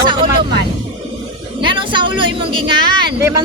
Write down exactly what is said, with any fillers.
sa ulo man. Nanong sa ulo imong gingan.